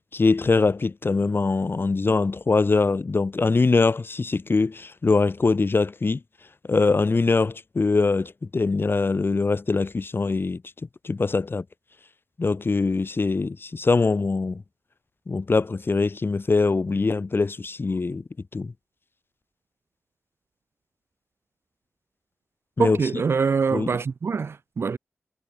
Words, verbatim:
qui est très rapide quand même en, en disant en trois heures. Donc en une heure, si c'est que le haricot est déjà cuit, euh, en une heure, tu peux, euh, tu peux terminer la- le, le reste de la cuisson et tu, te- tu passes à table. Donc euh, c'est, c'est ça mon, mon, mon plat préféré qui me fait oublier un peu les soucis et, et tout. Mais Ok, aussi, euh, bah, oui. je vois. Bah,